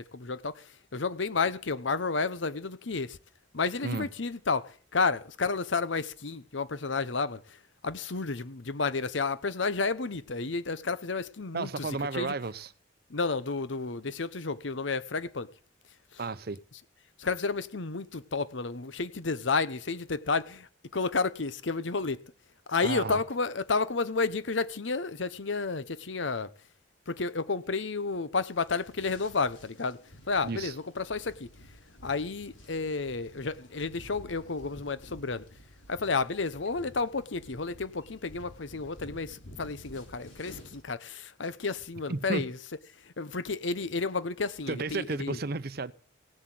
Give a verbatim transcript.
como jogo e tal. Eu jogo bem mais do que o Marvel Rivals da vida do que esse. Mas ele é hum. divertido e tal. Cara, os caras lançaram uma skin de uma personagem lá, mano, absurda de, de maneira assim. A personagem já é bonita. E os caras fizeram uma skin muito... Não, você tá falando do Marvel Rivals? Não, não, do, do, desse outro jogo, que o nome é Fragpunk. Ah, sei. Os caras fizeram uma skin muito top, mano. Cheio de design, cheio de detalhe. E colocaram o quê? Esquema de roleta. Aí ah. eu, tava com uma, eu tava com umas moedinhas que eu já tinha... Já tinha... Já tinha... Porque eu comprei o passe de batalha porque ele é renovável, tá ligado? Falei, ah, isso. beleza, vou comprar só isso aqui. Aí, é, eu já, ele deixou eu com algumas moedas sobrando. Aí eu falei, ah, beleza, vou roletar um pouquinho aqui. Roletei um pouquinho, peguei uma coisinha ou outra ali, mas falei assim, não, cara, eu quero skin, cara. Aí eu fiquei assim, mano, peraí. Porque ele, ele é um bagulho que é assim... Eu tenho certeza tem, que ele... você não é viciado.